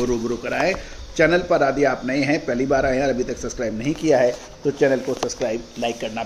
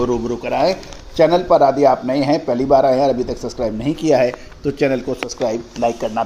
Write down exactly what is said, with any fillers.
रूबरू कराए। चैनल पर यदि आप नए हैं, पहली बार आए हैं और अभी तक सब्सक्राइब नहीं किया है तो चैनल को सब्सक्राइब लाइक करना